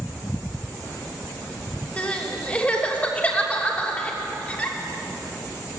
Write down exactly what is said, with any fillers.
(no speech)